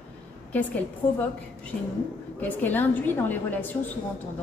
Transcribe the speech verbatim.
Qu'est-ce qu'elle provoque chez nous? Qu'est-ce qu'elle induit dans les relations sous-entendantes?